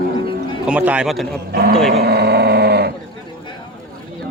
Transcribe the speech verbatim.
เขามาตายเพราะถนนเตยเปล่า